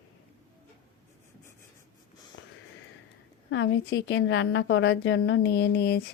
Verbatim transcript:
আমি চিকেন রান্না করার জন্য নিয়ে নিয়েছি